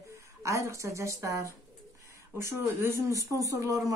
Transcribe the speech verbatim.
Ayırıkça жаштар, ошо өзүмдүн спонсорлорум